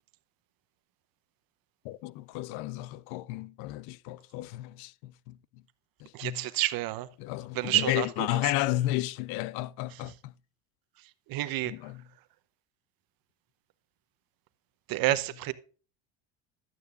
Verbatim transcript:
Ich muss mal kurz eine Sache gucken. Wann hätte ich Bock drauf? Ich, Jetzt wird's schwer, ha? ja, Wenn du schon nee, nachdenkst. nein, das ist nicht schwer. Irgendwie der erste Prä